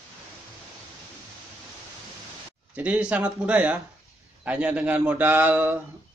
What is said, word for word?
Jadi sangat mudah ya, hanya dengan modal